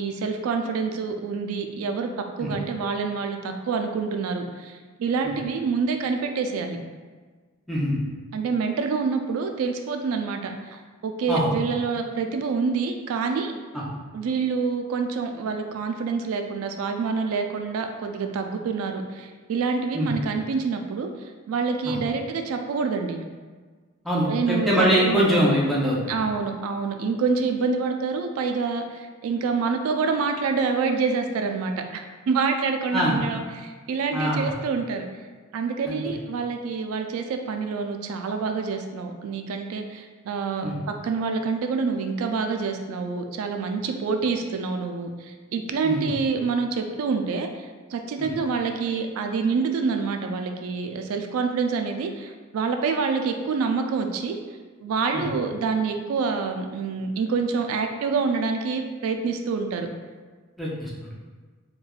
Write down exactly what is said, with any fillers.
ఈ self confidence ఉంది. ఎవరు తక్కువగా హ్మ్. అంటే వాళ్ళని వాళ్ళు తక్కువ అనుకుంటున్నారు. ఇలాంటివి ముందే కనిపెట్టేసేయాలి. హుహు. అంటే మెంటర్‌గా ఉన్నప్పుడు తెలిసిపోతుందనమాట. ఓకే. ఓహో! వీళ్ళలో ప్రతిభ ఉంది. కానీ ఆ! వీళ్ళు కొంచెం వాళ్ళ కాన్ఫిడెన్స్ లేకుండా, స్వాభిమానం లేకుండా కొద్దిగా తగ్గుతున్నారు. ఇలాంటివి హుహు. మనకనిపించినప్పుడు వాళ్ళకి ఆ! డైరెక్ట్‌గా చెప్పకూడదండి. అవును. "అరేయ్! నువ్వు చెప్తే మళ్ళీ తక్కువ." కొంచెం ఇబ్బందవుతుంది. అవును. అవును. ఇంకొంచెం ఇబ్బంది పడతారు. పైగా ఇంకా మనతో గూడా మాట్లాడడం అవాయిడ్ జేసేస్తారనమాట. మాట్లాడకుండా ఆ! ఉండడం ఇలాంటివి ఆ! చేస్తూ ఉంటారు. అందుకని అంతే. వాళ్ళకి వాళ్ళు చేసే పనిలో "నువ్వు చాలా బాగా జేస్తున్నావు. నీకంటే ఆహ్, హ్మ్. పక్కన వాళ్ళకంటే గూడా నువ్వింకా బాగా జేస్తున్నావు. చాలా మంచి పోటీ ఇస్తున్నావు నువ్వు." ఇట్లాంటి హుహు. మనం చెప్తూ ఉంటే హ్మ్. ఖచ్చితంగా వాళ్ళకి అది నిండుతుందనమాట. వాళ్ళకి సెల్ఫ్ కాన్ఫిడెన్స్ అనేది వాళ్ళపై వాళ్ళకి ఎక్కువ నమ్మకం ఒచ్చి వాళ్ళు హ్మ్. దాన్ని ఎక్కువ హ్మ్. ఇంకొంచెం యాక్టివ్‌గా ఉండడానికి ప్రయత్నిస్తూ ఉంటారు. ప్రయత్నిస్తుంటారు.